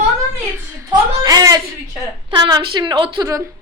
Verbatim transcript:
Puanla yetişir. Puanla evet. yetişir bir kere. Tamam şimdi oturun.